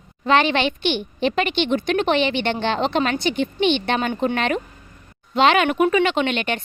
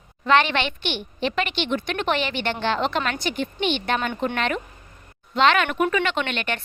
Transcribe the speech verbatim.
వారి వైఫ్కి ఎప్పటికీ గుర్తుండిపోయే విధంగా ఒక మంచి గిఫ్ట్ని ఇద్దామనుకున్నారు. వారు అనుకుంటున్న కొన్ని లెటర్స్